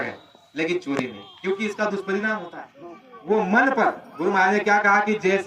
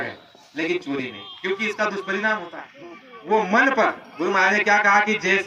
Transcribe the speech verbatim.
लेकिन चोरी नहीं, क्योंकि इसका दुष्परिणाम होता है वो मन पर। गुरु महाराज ने क्या कहा कि जैसे